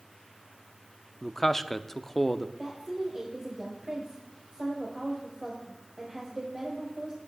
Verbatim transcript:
Lukashka took hold. That scene eight is a young prince, son of a powerful sultan, and has been metamorphosed